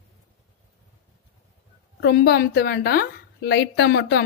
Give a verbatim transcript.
ரொம்ப அமுத்த வேண்டாம், லைட்டாக மட்டும்